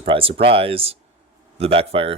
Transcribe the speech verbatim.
Surprise, surprise, the backfire